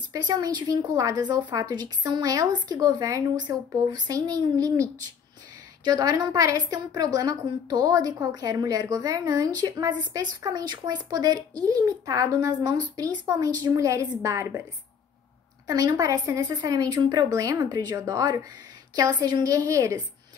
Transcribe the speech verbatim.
especialmente vinculadas ao fato de que são elas que governam o seu povo sem nenhum limite. Diodoro não parece ter um problema com toda e qualquer mulher governante, mas especificamente com esse poder ilimitado nas mãos principalmente de mulheres bárbaras. Também não parece ser necessariamente um problema para Diodoro que elas sejam guerreiras,